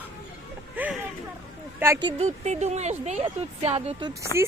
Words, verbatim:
Так, іду, ти думаєш, де я тут сяду? Тут всі